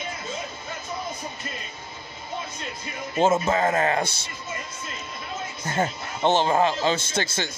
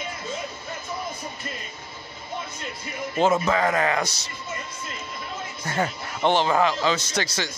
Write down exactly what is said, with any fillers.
What a badass. I love how O sticks it